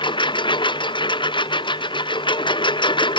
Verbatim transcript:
(no speech)